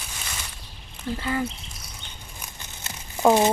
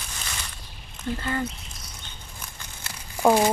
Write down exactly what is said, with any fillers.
ข้างๆโอ้